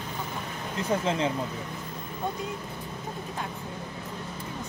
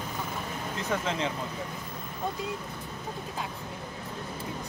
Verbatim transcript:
Τι σας λένε οι αρμόδιοι? Ότι θα το κοιτάξουν.